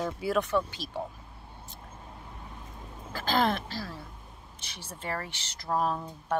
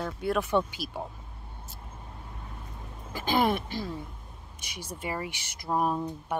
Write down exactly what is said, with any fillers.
They're beautiful people. She's a very strong,